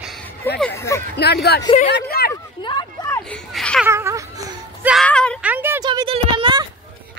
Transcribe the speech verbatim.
Not God. Not God. Not God. Sir, uncle ছবি তুলবেন না?